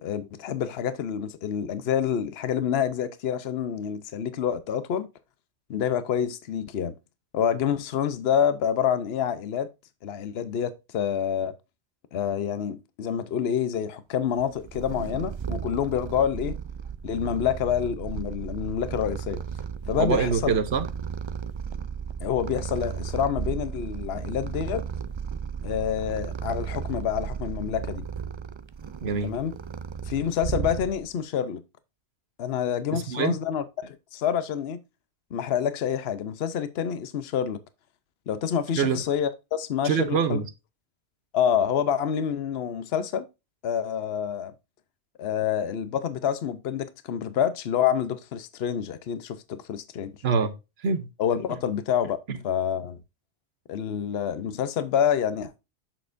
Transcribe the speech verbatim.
آآ بتحب الحاجات المس الأجزاء ال الحاجة اللي منها أجزاء كتير عشان يعني تسليك لوقت أطول، ده يبقى كويس ليك يعني. هو Game of Thrones ده ب عبارة عن إيه عائلات، العائلات ديّة آآ يعني زي ما تقول إيه، زي حُكّام مناطق كده معيّنة، وكلّهم بيخضعوا لإيه، للمملكة بقى الأم، المملكة الرئيسية. فبقى قبائل بيحصل وكده صح؟ هو بيحصل صراع ما بين العائلات ديّة آآ على الحكم بقى، على حكم المملكة دي، جميل. تمام؟ في مسلسل بقى تاني اسمه Sherlock. أنا Game of اسمه Thrones إيه؟ ده أنا قُلت لك باختصار عشان إيه، ما أحرقلكش أي حاجة. المسلسل التاني اسمه Sherlock، لو تسمع فيه Sherlock شخصية اسمها Sherlock Sherlock Holmes. Holmes. آه، هو بقى عاملين منّه مسلسل آآ آآ البطل بتاعه اسمه Benedict Cumberbatch اللي هو عامل Doctor Strange، أكيد أنت شُفت Doctor Strange. آه، حلو. هو البطل بتاعه بقى. ف ال المسلسل بقى يعني